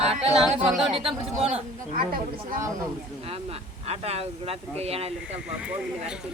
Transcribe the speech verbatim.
Auto நாங்க சொந்த வண்டி தான் பிடிச்சு போனோம். ஆட்டோ பிடிச்சு தான் ஆமா ஆட்டோ குடாத்துக்கு ஏனால இருக்க போன் பண்ணி வர